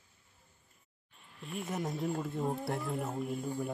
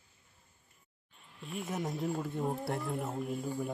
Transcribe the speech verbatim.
ಈಗ ನಂಜನಗೂಡಿಗೆ ಹೋಗ್ತಾ ಇದ್ದೀವಿ ನಾವು. ಎಲ್ಲೂ ಬೆಳ